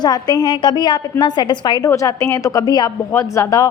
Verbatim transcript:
जाते हैं, कभी आप इतना सैटिस्फाइड हो जाते हैं तो कभी आप बहुत ज़्यादा